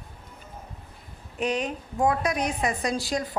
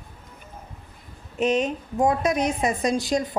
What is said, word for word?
A. Water is essential for